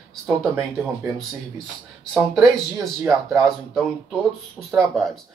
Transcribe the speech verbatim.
estou também interrompendo os serviços. São três dias de atraso, então, em todos os trabalhos.